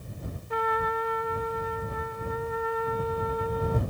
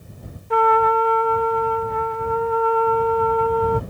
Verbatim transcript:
(no speech)